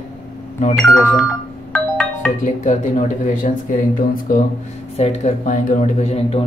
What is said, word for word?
Notification से click कर दी notifications के रिंगटोन्स को सेट कर पाएंगे। Notification ringtone